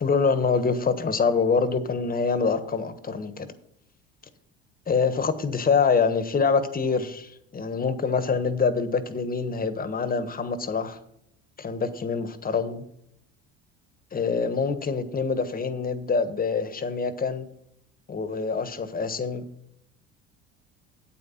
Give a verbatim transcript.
لولا إن هو جه في فترة صعبة برضه كان هيعمل أرقام أكتر من كده. آه، في خط الدفاع يعني في لعبة كتير. يعني ممكن مثلا نبدأ بالباك اليمين، هيبقى معانا محمد صلاح، كان باك يمين محترم. آه، ممكن اتنين مدافعين، نبدأ بهشام يكن وأشرف قاسم.